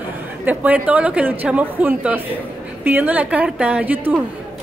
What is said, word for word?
Después de todo lo que luchamos juntos, pidiendo la carta a YouTube.